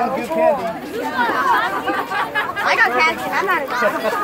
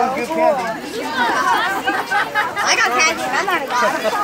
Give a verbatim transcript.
Good candy. I got candy. I'm not a